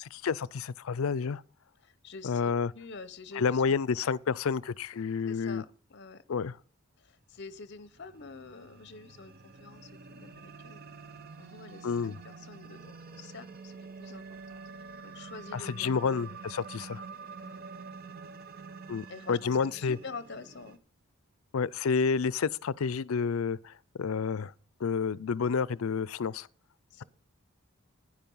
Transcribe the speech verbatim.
C'est qui qui a sorti cette phrase-là déjà? Je sais Heu, plus, heu, j'ai «C'est j'ai la j'ai moyenne des cinq personnes que C'est tu» ça, ouais, ouais. ouais. C'est c'était une femme, heu, j'ai vu sur une conférence et tout avec elle. Elle dit: «Ouais, les cinq Mmh. personnes de dans ton cercle, c'est les plus importantes. Donc choisis Ah, les c'est Jim bonnes». Rohn qui a sorti ça. Ouais. Mmh. Et Ouais, franchement, Jim Rohn, c'était c'est super intéressant, hein. ouais, c'est les sept stratégies de, heu, de de bonheur et de finances. C'est